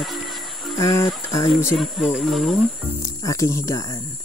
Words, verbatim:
at ayusin po yung aking higaan.